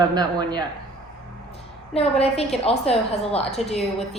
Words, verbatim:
I've met one yet. No, but I think it also has a lot to do with the